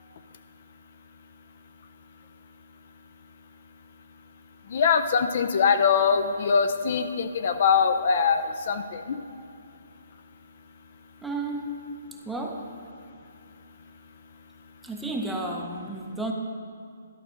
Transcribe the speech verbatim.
Do you have something to add, or you're still thinking about uh, something? Mm, well, I think um, you've done